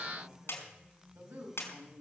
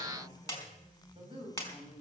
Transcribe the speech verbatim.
The loop and